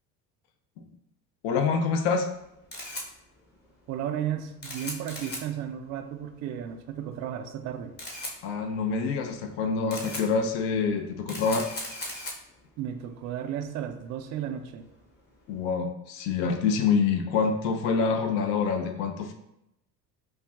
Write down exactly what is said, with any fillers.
Hola Juan, ¿cómo estás? Hola, Brian. Bien por aquí descansando un rato porque anoche me tocó trabajar esta tarde. Ah, no me digas hasta cuándo, hasta qué horas eh, te tocó trabajar. Me tocó darle hasta las doce de la noche. Wow, sí, hartísimo. ¿Y cuánto fue la jornada laboral? ¿De cuánto fue?